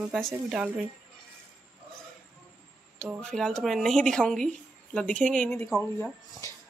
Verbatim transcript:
पैसे भी डाल रही हूँ, तो फिलहाल तो मैं नहीं दिखाऊंगी, मतलब दिखेंगे ही नहीं, दिखाऊंगी यार।